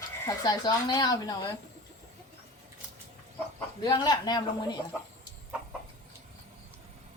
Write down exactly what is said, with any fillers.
ผักใส่ซองแนวพี่น้องเลยเรื่องแล้วแนวลงมือนี่นะ